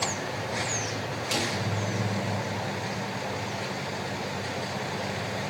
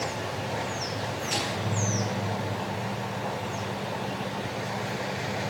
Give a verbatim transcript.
(no speech)